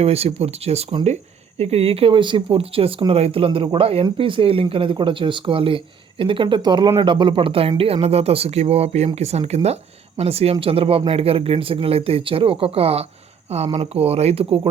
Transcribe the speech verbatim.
KYC పూర్తి చేసుకోండి. ఇక ఈ కేవైసీ పూర్తి చేసుకున్న రైతులందరూ కూడా ఎన్పిసిఐ లింక్ అనేది కూడా చేసుకోవాలి. ఎందుకంటే త్వరలోనే డబ్బులు పడతాయండి. అన్నదాత సుఖీభవ పీఎం కిసాన్ కింద మన సీఎం చంద్రబాబు నాయుడు గారు గ్రీన్ సిగ్నల్ అయితే ఇచ్చారు. ఒక్కొక్క మనకు రైతుకు